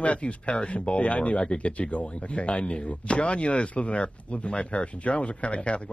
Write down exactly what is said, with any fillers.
Matthews Parish in Baltimore. Yeah, I knew I could get you going. Okay. I knew. John Unitas lived in our lived in my parish, and John was a kind of Catholic.